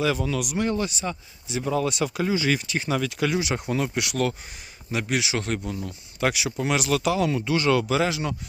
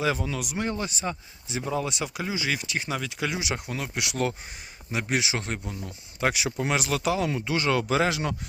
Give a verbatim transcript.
Але воно змилося, зібралося в калюжі, і в тих навіть калюжах воно пішло на більшу глибину. Так що по мерзлоталому дуже обережно.